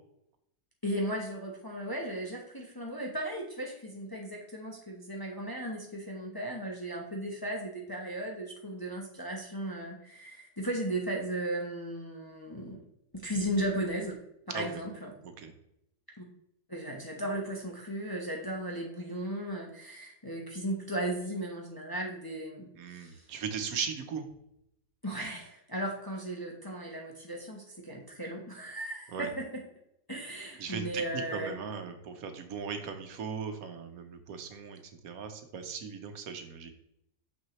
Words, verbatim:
Et moi, je reprends ouais, j'ai j'ai repris le flambeau et pareil, tu vois, je cuisine pas exactement ce que faisait ma grand-mère, ni ce que fait mon père. J'ai un peu des phases et des périodes. Je trouve de l'inspiration, heu, des fois, j'ai des phases, hem, cuisine japonaise, par Ah OK, exemple. OK. J'a j'adore le poisson cru, heu, j'adore les bouillons, heu heu, cuisine plutôt Asie, même en général, ou des Mmh. Tu fais des sushis, du coup? ouais, alors quand j'ai le temps et la motivation, parce que c'est quand même très long. Ouais. Tu fais une Mais technique quand même, heu hein, heu, pour faire du bon riz comme il faut, enfin, même le poisson et cetera, c'est pas si évident que ça, j'imagine?